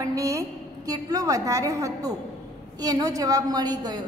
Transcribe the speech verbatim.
આપણને કેટલો વધારે હતો એનો જવાબ મળી ગયો।